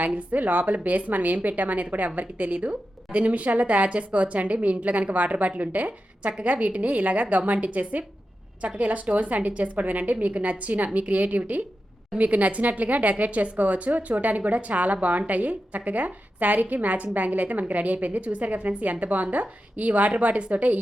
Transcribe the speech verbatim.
Bangles లోపల base మనం ఏం పెట్టామనేది కూడా ఎవరికి తెలియదు. పది నిమిషాల్లో తయారు చేసుకోవచ్చండి. మీ ఇంట్లో కనుక వాటర్ బాటిల్ ఉంటే చక్కగా వీటిని ఇలాగా గమ్ అంటించేసి చక్కగా ఇలా స్టోన్స్ అంటించేసుకోవడమేనండి. మీకు నచ్చిన మీ క్రియేటివిటీ మీకు నచ్చినట్లుగా డెకరేట్ చేసుకోవచ్చు. చూడడానికి కూడా చాలా బాగుంటాయి. చక్కగా శారీకి మ్యాచింగ్ బ్యాంగిల్ అయితే మనకి రెడీ అయిపోయింది. చూసారుగా ఫ్రెండ్స్ ఎంత బాగుందో. ఈ వాటర్ బాటిల్స్ తోటే